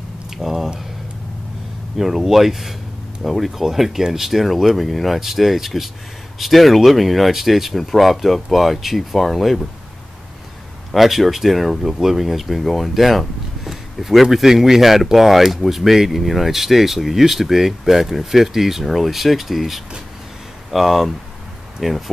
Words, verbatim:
uh, you know, the life, uh, what do you call that again, the standard of living in the United States, because standard of living in the United States has been propped up by cheap foreign labor. Actually, our standard of living has been going down. If everything we had to buy was made in the United States like it used to be back in the fifties and early sixties, um, and